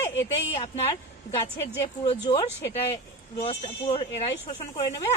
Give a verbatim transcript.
এতেই আপনার গাছের যে পুরো জোর সেটা রসটা পুরো এরাই শোষণ করে নেবে।